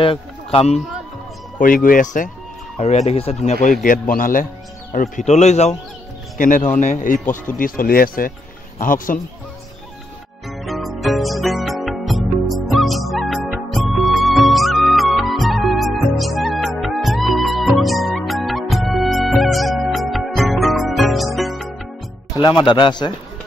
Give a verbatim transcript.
কাম কৰি গৈ আছে আৰু ইয়াত দেখিছে ধুনীয়াকৈ গেট বনালে আৰু ভিতৰলৈ যাওঁ কেনেধৰণে এই প্ৰস্তুতি চলি আছে আহকচোন। আমাৰ দাদা আছে